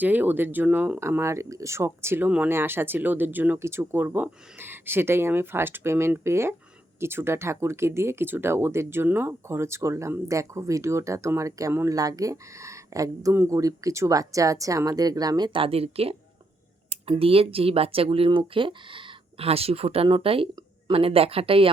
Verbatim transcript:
ফার্স্টেই ওদের জন্য আমার শখ ছিল, মনে আশা ছিল ওদের জন্য কিছু করব। সেটাই আমি ফার্স্ট পেমেন্ট পেয়ে কিছুটা ঠাকুরকে দিয়ে কিছুটা ওদের জন্য খরচ করলাম। দেখো ভিডিওটা তোমার কেমন লাগে। একদম গরিব কিছু বাচ্চা আছে আমাদের গ্রামে, তাদেরকে দিয়ে যেই বাচ্চাগুলির মুখে হাসি ফোটানোটাই মানে দেখাটাই